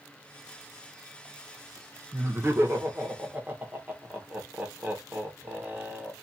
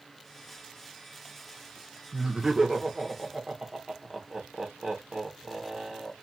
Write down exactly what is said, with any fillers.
(no speech)